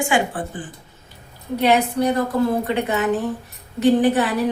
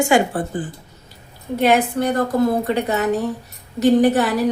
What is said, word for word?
సరిపోతుంది. గ్యాస్ మీద ఒక మూకుడు కానీ గిన్నె కానీ